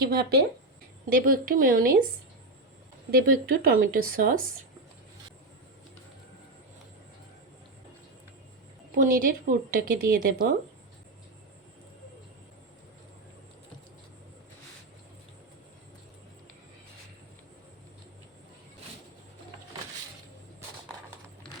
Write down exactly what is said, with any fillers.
কিভাবে দেব একটু মেয়োনিজ, দেব একটু টমেটো সস, পনিরের পুরটাকে দিয়ে দেব,